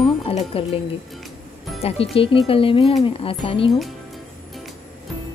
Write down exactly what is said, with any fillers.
हम अलग कर लेंगे ताकि केक निकलने में हमें आसानी हो।